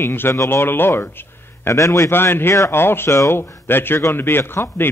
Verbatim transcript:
kings and the Lord of lords. And then we find here also that you're going to be accompanied